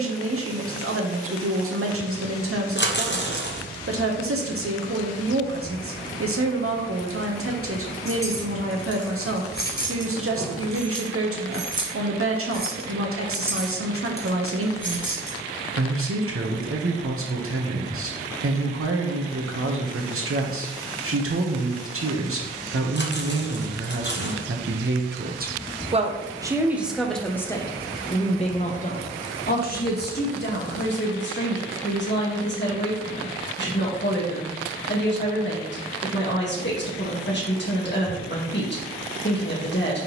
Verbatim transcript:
The issue raises other negative laws and mentions them in terms of government, but her persistency in calling for your presence is so remarkable that I am tempted, merely from what I have heard myself, to suggest that you really should go to her on the bare chance that you might exercise some tranquilizing influence. I received her with every possible tenderness, and inquiring into the cause of her distress, she told me with tears how inhumanely her husband had behaved towards her. Well, she only discovered her mistake, the room being locked up, after she had stooped down close over the stranger who was lying with his head away from her. I should not follow them, and yet I remained, with my eyes fixed upon the freshly turned earth at my feet, thinking of the dead.